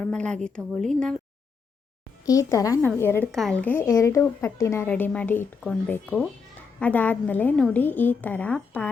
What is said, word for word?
Normal ಆಗಿ ತೊಗೊಳ್ಳಿ. ನಾವು ಈ ಥರ ನಾವು ಎರಡು ಕಾಲಿಗೆ ಎರಡು ಪಟ್ಟಿನ ರೆಡಿ ಮಾಡಿ ಇಟ್ಕೊಳ್ಬೇಕು. ಅದಾದಮೇಲೆ ನೋಡಿ ಈ ಥರ ಪಾ